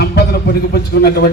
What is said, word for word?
సంపదను పొనిగిపుచ్చుకున్నటువంటి